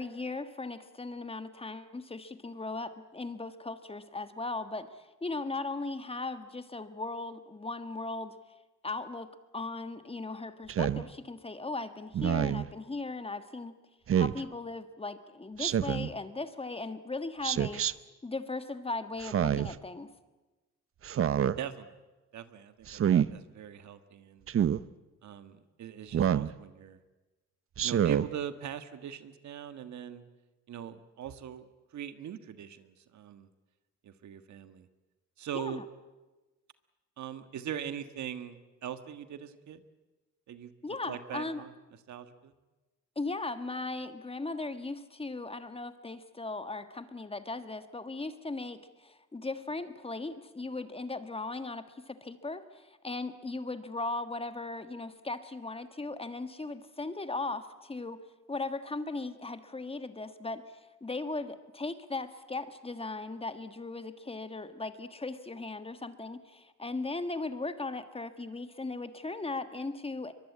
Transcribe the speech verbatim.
a year for an extended amount of time so she can grow up in both cultures as well. But, you know, not only have just a world, one world outlook on, you know, her perspective, ten, she can say, oh, I've been here nine, and I've been here and I've seen eight, how people live like this seven, way and this way, and really have six, a diversified way of five, looking at things. Four, definitely, definitely. I think three, that's, that's very healthy. And two, um, it, it's just one, when you're you know, able to pass traditions down, and then you know also create new traditions, um, you know, for your family. So, yeah. um, is there anything else that you did as a kid that you Yeah, reflect back um, on nostalgically? Yeah, my grandmother used to, I don't know if they still are a company that does this, but we used to make different plates. You would end up drawing on a piece of paper and you would draw whatever, you know, sketch you wanted to, and then she would send it off to whatever company had created this, but they would take that sketch design that you drew as a kid, or like you trace your hand or something, and then they would work on it for a few weeks and they would turn that into